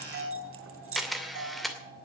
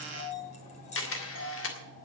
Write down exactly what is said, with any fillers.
(no speech)